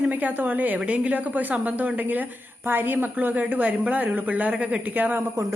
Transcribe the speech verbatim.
സിനിമയ്ക്കകത്ത് പോലെ എവിടെയെങ്കിലുമൊക്കെ പോയി സംബന്ധം ഉണ്ടെങ്കിൽ ഭാര്യയും മക്കളും ഒക്കെ ആയിട്ട് വരുമ്പോഴാണ് അറിയുള്ളൂ. പിള്ളേരൊക്കെ കെട്ടിക്കാറാകുമ്പോൾ കൊണ്ട്